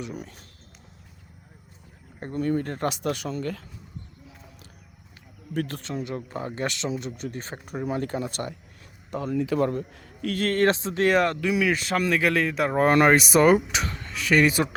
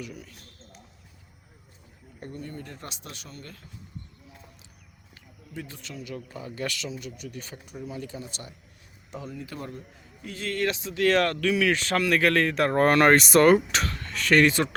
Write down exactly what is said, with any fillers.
জমি একদম ইমিডিয়েট রাস্তার সঙ্গে বিদ্যুৎ সংযোগ বা গ্যাস সংযোগ যদি ফ্যাক্টরি মালিকানা চায় তাহলে নিতে পারবে। এই যে এই রাস্তা দিয়ে দুই মিনিট সামনে গেলে তার রয়না রিসোর্ট, সেই রিসোর্টটা